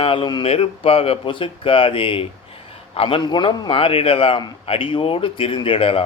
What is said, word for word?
நாளும் நெருப்பாக பொசுக்காதே. அவன் குணம் மாறிடலாம், அடியோடு திரிந்திடலாம்.